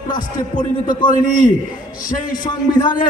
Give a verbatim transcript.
রাষ্ট্রে পরিণত করেনি। সেই সংবিধানের